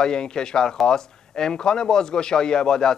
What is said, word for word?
این کشور خواست امکان بازگشایی عبادت